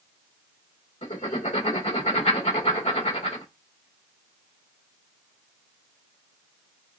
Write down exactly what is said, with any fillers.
(no speech)